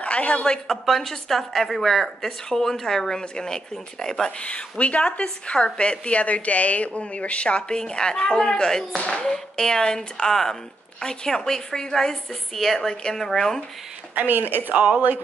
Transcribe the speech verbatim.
I have like a bunch of stuff everywhere. This whole entire room is gonna get cleaned today. But we got this carpet the other day when we were shopping at Home Goods, and um, I can't wait for you guys to see it like in the room. I mean, it's all like